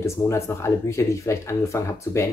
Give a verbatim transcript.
des Monats noch alle Bücher, die ich vielleicht angefangen habe, zu beenden.